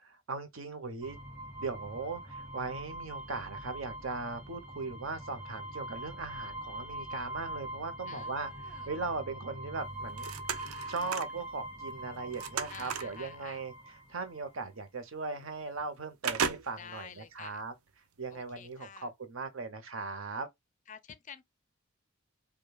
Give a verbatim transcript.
เอาจริงๆโอ้โฮเดี๋ยวไว้มีโอกาสอะครับอยากจะพูดคุยหรือว่าสอบถามเกี่ยวกับเรื่องอาหารของอเมริกามากเลยเพราะว่าต้องบอกว่าอาเฮ้ยเราอะเป็นคนที่แบบเหมือนชอบพวกของกินอะไรอย่างเงี้ยครับเดี๋ยวยังไงถ้ามีโอกาสอยากจะช่วยให้เล่าเพิ่มเติมให้ฟังหน่ได้อยเลยค่ะนะครับยังโอเคไงวันนี้ผมค่ะขอบคุณมากเลยนะครับค่ะเช่นกัน